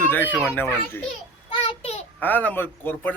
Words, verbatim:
जय शिवन्या म्हणते हा ना मग कोरपड